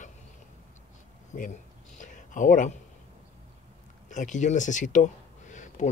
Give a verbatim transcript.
Bien, ahora aquí yo necesito